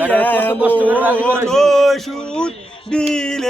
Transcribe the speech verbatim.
ওষুধ দিলে